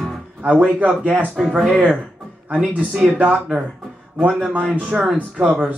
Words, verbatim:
I wake up gasping for air. I need to see a doctor, one that my insurance covers.